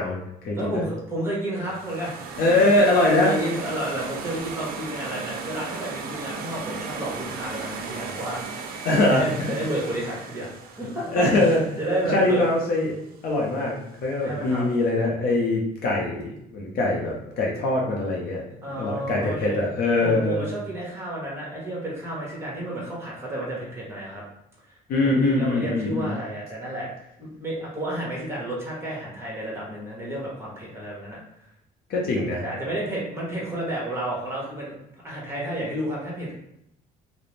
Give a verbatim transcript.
เคยกินผมผมเคยกินครับเหมือนกันเอออร่อยนะกินอร่อยแบบผมเคยกินตอนกินอะไรนะเวลาที่ไปกินนะชอบไปชอบหลอกลูกค้าเลยที่แบบว่าจะได้เปิดบริษัทที่เดียวจะได้ชาลีเราซีอร่อยมากเขามีมีอะไรนะไอไก่เหมือนไก่แบบไก่ทอดมันอะไรเงี้ยไก่เผ็ดๆอ่ะเออผมชอบกินไอ้ข้าวมันนั้นนะไอ้ที่มันเป็นข้าวเม็กซิกันที่มันเหมือนข้าวผัดเขาแต่มันจะเผ็ดๆหน่อยครับอืมอืมเราเรียกชื่อว่าอะไรแต่นั่นแหละเมนูอาหารเม็กซิกันรสชาติใกล้อาหารไทยในระดับหนึ่งนะในเรื่องแบบความเผ็ดอะไรแบบนั้นนะก็จริงนะอาจจะไม่ได้เผ็ดมันเผ็ดคนละแบบของเราของเราคือเป็นอาหารไทยถ้าอยากให้ดูความถ้าเผ็ด